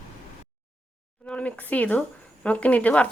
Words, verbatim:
നമ്മൾ മിക്സ് ചെയ്തു. നമുക്കിനി ഇത് വറുത്ത്